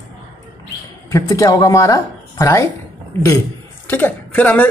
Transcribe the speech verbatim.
Fifth क्या होगा हमारा फ्राइडे, ठीक है। फिर हमें